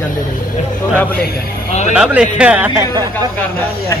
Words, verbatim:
ਜਾਂਦੇ ਨੇ। ਟੋੜਾ ਬਲੇਕ ਹੈ, ਟੋੜਾ ਬਲੇਕ ਹੈ ਕੰਮ ਕਰਨਾ।